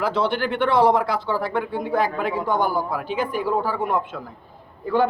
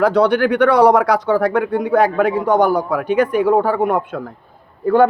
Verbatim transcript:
জর্জেটের ভিতরে all over কাজ করা থাকবে, কিন্তু একবারে কিন্তু ওভারলক করা, ঠিক আছে? এগুলো ওঠার কোনো অপশন নাই। এগুলো